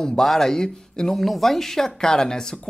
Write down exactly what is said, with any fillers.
um bar aí e não, não vai encher a cara, né? Se